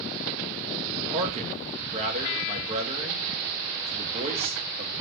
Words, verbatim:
Hearken, rather, my brethren, to the voice of